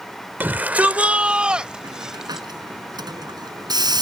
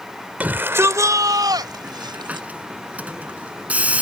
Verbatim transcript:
Two more!